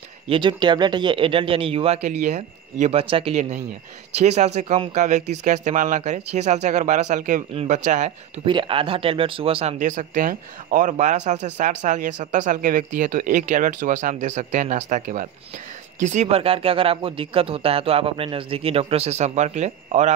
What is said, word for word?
ये जो टैबलेट है ये एडल्ट यानी युवा के लिए है, ये बच्चा के लिए नहीं है। छः साल से कम का व्यक्ति इसका इस्तेमाल ना करे। छः साल से अगर बारह साल के बच्चा है तो फिर आधा टैबलेट सुबह शाम दे सकते हैं, और बारह साल से साठ साल या सत्तर साल के व्यक्ति है तो एक टैबलेट सुबह शाम दे सकते हैं नाश्ता के बाद। किसी प्रकार के अगर आपको दिक्कत होता है तो आप अपने नज़दीकी डॉक्टर से संपर्क लें और